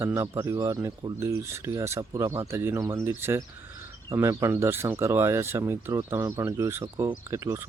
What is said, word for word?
ધન્ના પરિવારની કુળદેવી શ્રી આશાપુરા માતાજીનું મંદિર છે। અમે પણ દર્શન કરવા આવ્યા છે મિત્રો, તમે પણ જોઈ શકો કેટલું